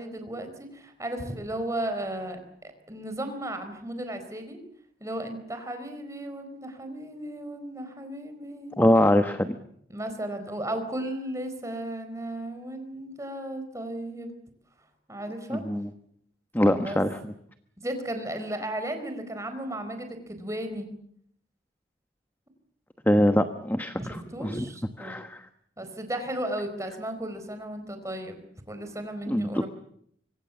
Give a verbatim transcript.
دلوقتي عارف اللي هو آه، النظام مع محمود العسيلي، اللي هو انت حبيبي وابن حبيبي وابن حبيبي اه عارفها دي. مثلا، او أو كل سنة وانت طيب. عارفها. مم. لا مش بس عارفها دي. ديت كان الاعلان اللي كان عامله مع ماجد الكدواني. آه لا مش ما فاكره. شفتوش؟ اه. بس ده حلو قوي، بتاع اسمها كل سنة وانت طيب، كل سنة مني قرب.